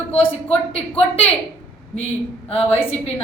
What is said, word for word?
కోసి కొట్టి కొట్టి మీ వైసీపీ